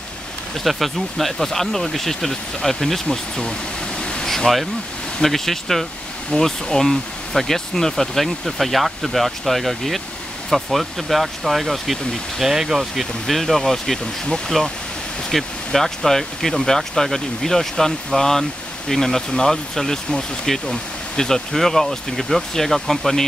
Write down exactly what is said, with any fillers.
ist der Versuch, eine etwas andere Geschichte des Alpinismus zu schreiben. Eine Geschichte, wo es um vergessene, verdrängte, verjagte Bergsteiger geht, verfolgte Bergsteiger, es geht um die Träger, es geht um Wilderer, es geht um Schmuggler, es geht, Bergsteiger, es geht um Bergsteiger, die im Widerstand waren gegen den Nationalsozialismus, es geht um Deserteure aus den Gebirgsjägerkompanien.